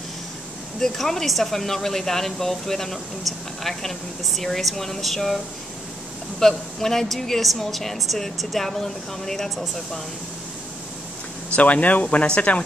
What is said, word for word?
The comedy stuff I'm not really that involved with. I'm not into, I kind of am the serious one on the show. But when I do get a small chance to, to dabble in the comedy, that's also fun. So I know when I sat down with